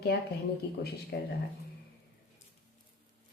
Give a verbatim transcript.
क्या कहने की कोशिश कर रहा है।